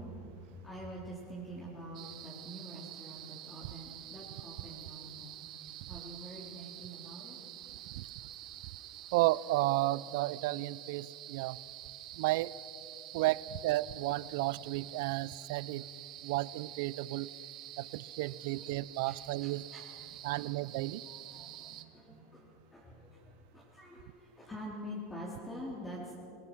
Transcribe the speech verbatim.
I was just thinking about that new restaurant that opened that opened downtown. Have you heard anything about it? Oh, uh, the Italian place. Yeah, my quack uh, one last week and said it was incredible. Appreciately, their pasta is handmade daily. Handmade pasta? That's